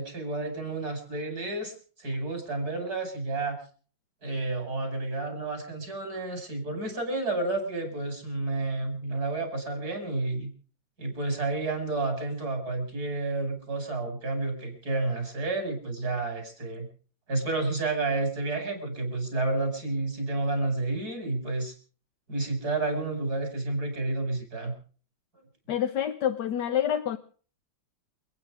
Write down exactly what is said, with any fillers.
De hecho, igual ahí tengo unas playlists, si gustan verlas y ya, eh, o agregar nuevas canciones. Y por mí está bien, la verdad que pues me, me la voy a pasar bien y, y pues ahí ando atento a cualquier cosa o cambio que quieran hacer y pues ya este, espero si se haga este viaje porque pues la verdad sí, sí tengo ganas de ir y pues visitar algunos lugares que siempre he querido visitar. Perfecto, pues me alegra con